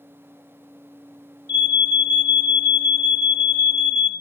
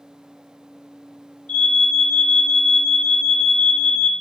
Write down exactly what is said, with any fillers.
(no speech)